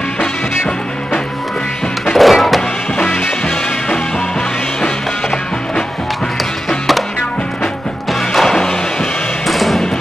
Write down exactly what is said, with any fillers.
(no speech)